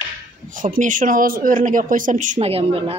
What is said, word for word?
Xo'p, men shuni hozir o'rniga qo'ysam tushmagan bo'lar.